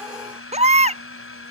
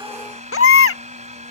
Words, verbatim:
(no speech)